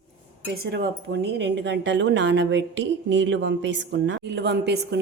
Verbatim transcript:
పెసరపప్పుని రెండు గంటలు నానబెట్టి నీళ్లు వంపేసుకున్నా నీళ్లు వంపేసుకున్న